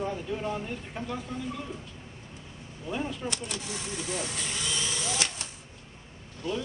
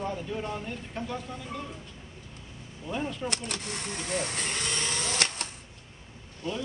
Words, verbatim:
Try to do it on this, it comes off sounding glued. Well, then I'll start putting two and two together.